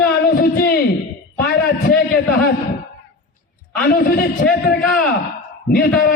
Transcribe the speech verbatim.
अनुसूची पायरा छह के तहत अनुसूचित क्षेत्र का निर्धारण